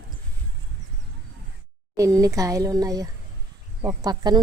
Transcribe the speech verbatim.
ఎన్ని కాయలు ఉన్నాయో ఒక పక్కన